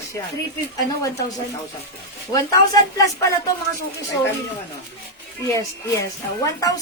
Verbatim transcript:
three fifty, ano, one thousand? one thousand plus pala to mga suki, sorry. Ano? Yes, yes. Uh, one thousand